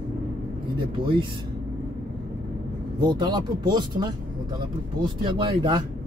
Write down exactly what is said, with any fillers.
E depois voltar lá pro posto, né? Voltar lá pro posto e aguardar